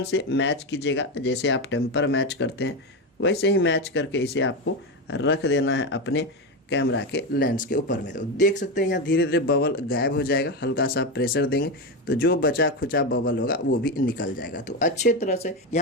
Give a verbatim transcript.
से मैच कीजिएगा। जैसे आप टेम्पर मैच करते हैं वैसे ही मैच करके इसे आपको रख देना है अपने कैमरा के लेंस के ऊपर में। तो देख सकते हैं यहाँ धीरे धीरे बबल गायब हो जाएगा। हल्का सा प्रेशर देंगे तो जो बचा खुचा बबल होगा वो भी निकल जाएगा। तो अच्छे तरह से